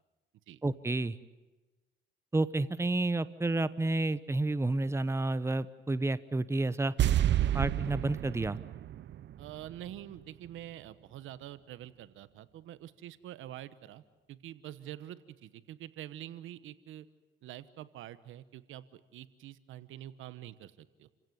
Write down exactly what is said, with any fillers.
जी। Okay. तो कहीं न कहीं अब फिर आपने कहीं भी घूमने जाना व कोई भी एक्टिविटी ऐसा पार्ट लेना बंद कर दिया? अ, नहीं देखिए मैं अ, बहुत ज़्यादा ट्रैवल करता था तो मैं उस चीज़ को अवॉइड करा क्योंकि बस ज़रूरत की चीज़ है क्योंकि ट्रैवलिंग भी एक लाइफ़ का पार्ट है क्योंकि आप एक चीज़ कंटिन्यू काम नहीं कर सकते हो।